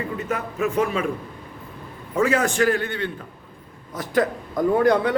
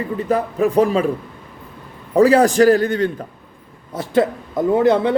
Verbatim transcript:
ಕುಡಿತಾ ಫೋನ್ ಮಾಡಿರು ಅವಳಿಗೆ ಆಶ್ಚರ್ಯ ಎಲ್ಲಿದ್ದೀವಿ ಅಂತ ಅಷ್ಟೇ ಅಲ್ಲಿ ನೋಡಿ ಆಮೇಲೆ